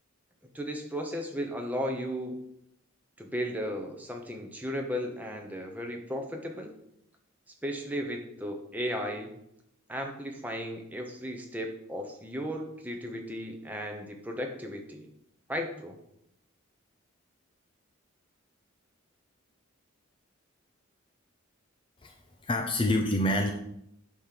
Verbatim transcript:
To this process will allow you to build uh, something durable and uh, very profitable, especially with the A I amplifying every step of your creativity and the productivity. Right, bro? Absolutely, man.